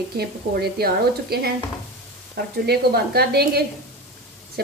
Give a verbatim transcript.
देखें पकोड़े तैयार हो चुके हैं। अब चूल्हे को बंद कर देंगे।